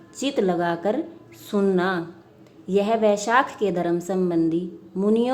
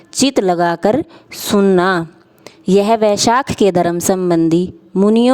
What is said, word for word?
चित लगाकर सुनना। यह वैशाख के धर्म संबंधी मुनियों